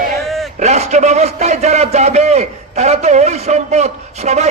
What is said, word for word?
রাষ্ট্র ব্যবস্থায় যারা যাবে তারা তো ওই সম্পদ সবাই